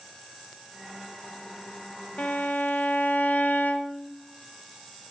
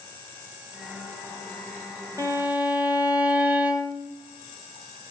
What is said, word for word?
(no speech)